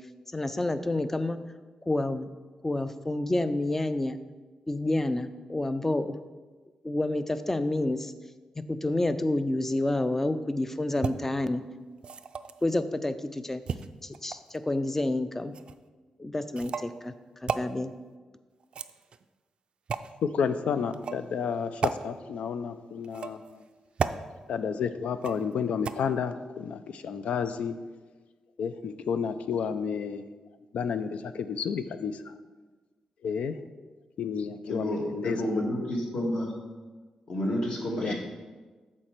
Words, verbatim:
Sana sana tu ni kama kuwafungia mianya vijana ambao wametafuta means ya kutumia tu ujuzi wao au kujifunza mtaani kuweza kupata kitu cha cha, cha kuingizia income. That's my take, Kagabe. Shukrani sana dada Shasta. Naona kuna dada zetu hapa walimbwende wamepanda, kuna kishangazi eh, nikiona akiwa amebana nywele zake vizuri kabisa eh, lakini akiwa amependeza. Umenotice kwamba umenotice kwamba